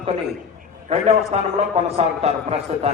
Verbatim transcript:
రెండవ స్థానంలో కొనసాగుతారు ప్రస్తుతానికి.